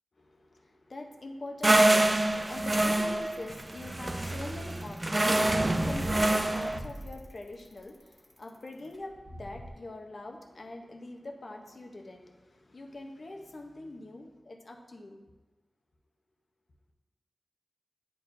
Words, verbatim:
That's important point. On the premises, you have so many options. You can keep parts of your traditional upbringing up that you're loved and leave the parts you didn't. You can create something new. It's up to you.